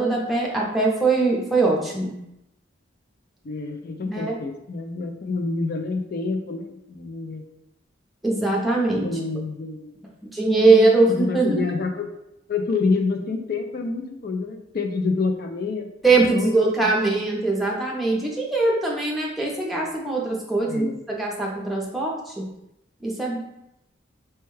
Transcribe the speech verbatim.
a pé, a pé foi, foi ótimo. É, é que é É, perfeito, né? Não economiza nem tempo, nem exatamente. Dinheiro, quando vai viajar para turismo, assim, tempo é muita coisa, né? Tempo de deslocamento, tempo de então, deslocamento, exatamente. E dinheiro também, né? Porque aí você gasta com outras coisas, não é, precisa gastar com transporte. Isso é